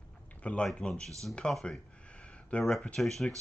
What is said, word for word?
for light lunches and coffee. Their reputation